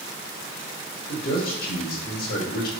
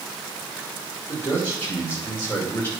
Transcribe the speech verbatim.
The Dutch cheese inside rich